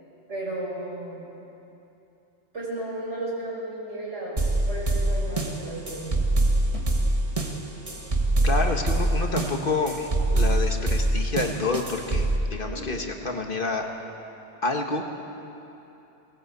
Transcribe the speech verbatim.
pero pues no, no los veo muy nivelados, por eso no hay. Claro, es que uno, uno tampoco la desprestigia del todo porque digamos que de cierta manera algo